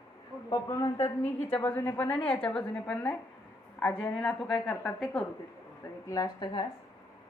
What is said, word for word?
पप्पा म्हणतात मी हिच्या बाजूने पण आणि याच्या बाजूने पण नाही, आजी आणि नातू काय करतात ते करू दे. तर एक लास्ट घास